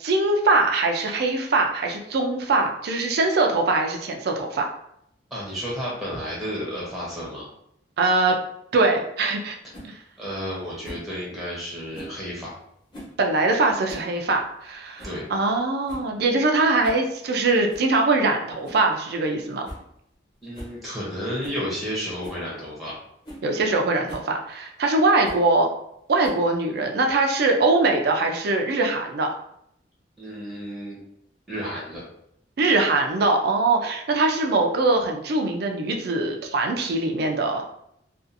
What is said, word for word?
金发还是黑发还是棕发，就是是深色头发还是浅色头发？啊，你说他本来的呃发色吗？呃，对，呃，我觉得应该是黑发。本来的发色是黑发。对，哦，也就是说他还就是经常会染头发，是这个意思吗？嗯，可能有些时候会染头发。有些时候会染头发。她是外国外国女人，那她是欧美的还是日韩的？嗯，日韩的。日韩的哦，那她是某个很著名的女子团体里面的